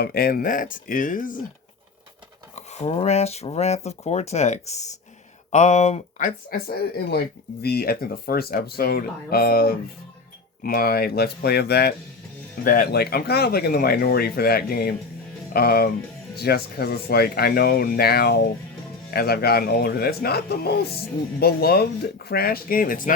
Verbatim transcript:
And that is Crash Wrath of Cortex. Um, I, I said it in like the, I think the first episode of my Let's Play of that, that like, I'm kind of like in the minority for that game. Um, just because it's like, I know now, as I've gotten older, that's not the most beloved Crash game. It's not